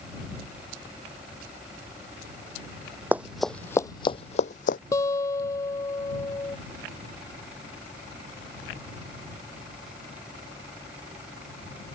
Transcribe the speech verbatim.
(no speech)